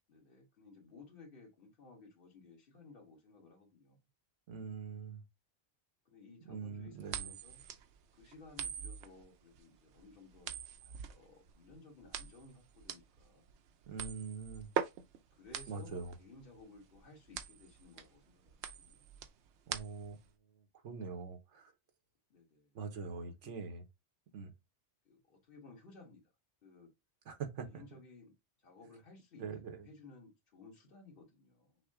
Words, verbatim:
네네. 근데 인제 모두에게 공평하게 주어진 게 시간이라고 생각을 하거든요. 음. 근데 이 음 자본주의 네. 사회에서 그 시간을 들여서 그래도 인제 어느 정도 안 어 금전적인 안정이 확보되니까 음. 그래서 맞아요. 개인 작업을 또 할 수 있게 되시는 거라고 생각을 하거든요. 어 그렇네요. 네네. 맞아요. 이게 음. 그 어떻게 보면 효자입니다. 그 개인적인 작업을 할 수 있게끔 네네. 해 주는 좋은 수단이거든요.